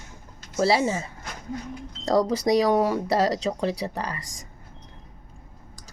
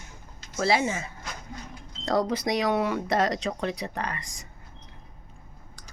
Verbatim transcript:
Wala na. Naubos na yung chocolate sa taas.